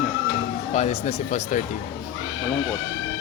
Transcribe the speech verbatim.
Paalis na si Pastor T. Malungkot.